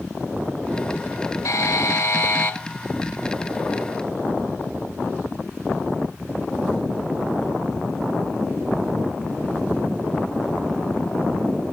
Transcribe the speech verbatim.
(no speech)